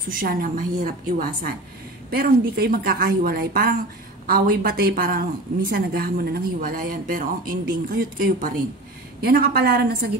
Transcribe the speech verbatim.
So siya na mahirap iwasan. Pero hindi kayo magkakahiwalay. Parang away batay, parang minsan naghahamon na ng hiwalayan. Pero ang ending, kayo't kayo pa rin. Yan ang kapalaran ng Sagittario.